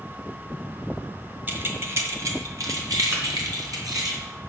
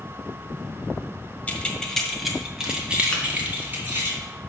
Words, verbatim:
(no speech)